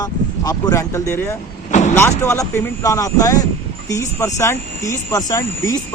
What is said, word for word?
आपको रेंटल दे रहे हैं। लास्ट वाला पेमेंट प्लान आता है तीस परसेंट, तीस परसेंट, बीस